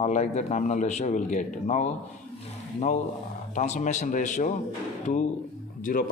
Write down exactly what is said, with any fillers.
or like that nominal ratio we will get. Now, now transformation ratio to zero point